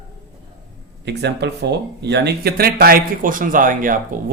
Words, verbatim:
example four, यानी कि कितने टाइप के क्वेश्चंस आएंगे आपको